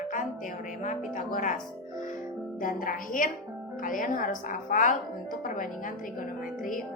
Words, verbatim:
teorema Pitagoras. Dan terakhir, kalian harus hafal untuk perbandingan trigonometri